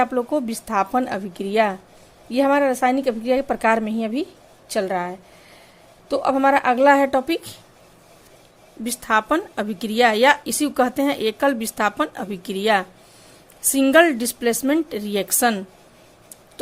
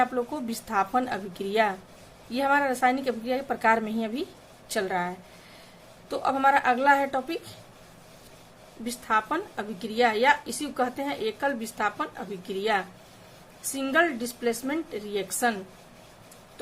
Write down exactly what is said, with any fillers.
आप लोग को विस्थापन अभिक्रिया, ये हमारा रासायनिक अभिक्रिया के प्रकार में ही अभी चल रहा है। तो अब हमारा अगला है टॉपिक विस्थापन अभिक्रिया, या इसी को कहते हैं एकल विस्थापन अभिक्रिया, सिंगल डिस्प्लेसमेंट रिएक्शन।